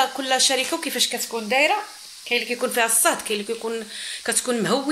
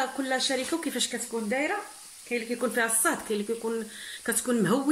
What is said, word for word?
كل شركه وكيفاش كتكون دايره. كاين اللي كيكون فيها الصهد، كاين اللي كيكون كتكون مهويه.